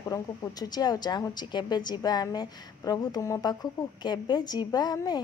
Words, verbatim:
ठाकुर को पूछुची आ चाहूची केबे जीवा आमे प्रभु तुम पाखकू केबे जीवा आमे।